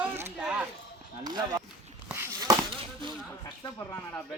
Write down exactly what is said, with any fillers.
நல்லா கஷ்டப்படுறானடா.